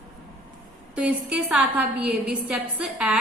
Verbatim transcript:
तो इसके साथ आप ये भी स्टेप्स ऐड